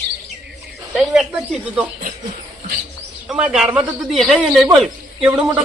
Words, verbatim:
કઈ વ્યસ્ત જ છું તું તો અમારા ઘરમાં તો તું દેખાય નહીં બોલ એવડો મોટો